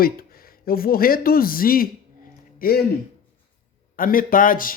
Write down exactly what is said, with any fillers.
oito. Eu vou reduzir ele a metade.